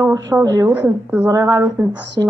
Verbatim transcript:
وشاجي وثنت زريغال وثنت السين